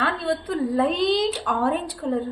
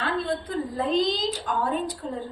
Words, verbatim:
ನಾನು ಇವತ್ತು light orange colour